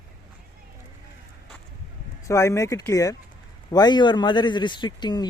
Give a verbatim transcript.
So I make it clear why your mother is restricting